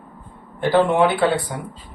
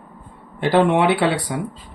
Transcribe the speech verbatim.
এটাও নোয়ারি কালেকশন।